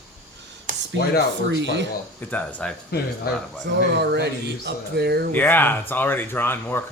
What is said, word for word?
Speed Whiteout three. Works quite well. It does. I've used a lot of Whiteout. So we're already up there. With yeah, it's already drawn more